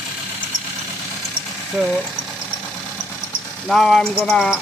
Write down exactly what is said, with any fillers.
So now I'm gonna